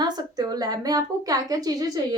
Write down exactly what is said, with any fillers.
बना सकते हो। लैब में आपको क्या क्या चीजें चाहिए